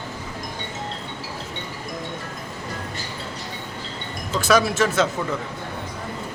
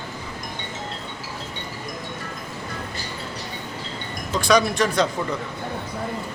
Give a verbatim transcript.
ఒకసారి నుంచోండి sir photo.